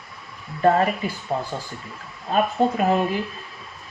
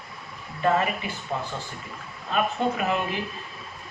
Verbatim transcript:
Direct sponsorship. आप सोच रहे होंगे